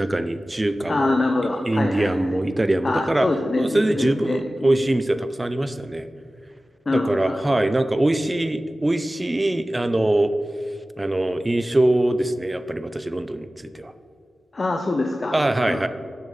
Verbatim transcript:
中に中華もインディアンもイタリアンもだから、それで十分美味しい店はたくさんありましたね。だから、はい、なんか美味しい美味しいあのあの印象ですね。やっぱり私ロンドンについては。ああ、そうですか。あ、はいはい。